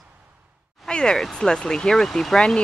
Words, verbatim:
Hi there, it's Leslie here with the brand new